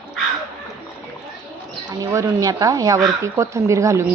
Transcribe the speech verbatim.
आणि वरून मी आता ह्यावरती कोथिंबीर घालून